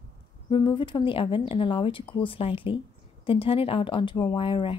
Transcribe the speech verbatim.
Remove it from the oven and allow it to cool slightly, then turn it out onto a wire rack.